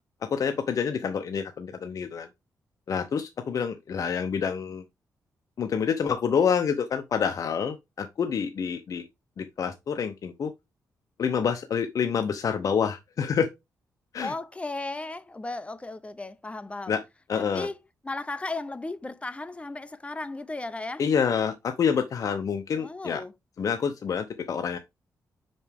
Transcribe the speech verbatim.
Aku tanya pekerjaannya di kantor ini atau di kantor ini gitu kan. Lah terus aku bilang, "Lah yang bidang multimedia cuma aku doang," gitu kan. Padahal aku di di di di kelas tuh ranking-ku lima bas li lima besar bawah. Oke, be oke oke oke, paham paham. Nggak Tapi heeh. malah Kakak yang lebih bertahan sampai sekarang gitu ya, Kak, ya? Iya, aku yang bertahan. Mungkin ya Oh. sebenarnya aku sebenarnya tipikal orang yang